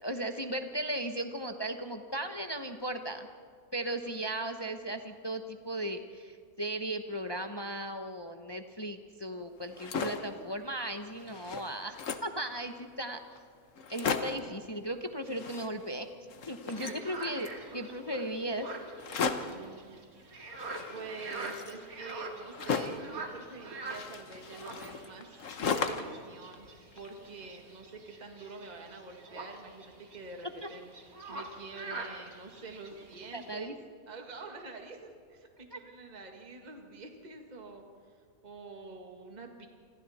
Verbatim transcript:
O sea, sin ver televisión como tal, como cable no me importa, pero si ya, o sea, es así todo tipo de serie, programa o Netflix o cualquier plataforma, ay, sí, no, ah, ay, sí está, ahí sí está difícil. Creo que prefiero que me golpeen. ¿Yo qué, prefier qué preferirías? Pues es que no sé, yo preferiría tal vez ya no ver más televisión, porque no sé qué tan duro me vayan a golpear. Imagínate que de repente me quiebren, no sé, los La nariz. dientes, algo, la nariz, me quiebren la nariz, los dientes o, o una piña